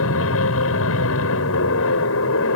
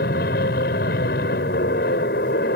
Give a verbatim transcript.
(no speech)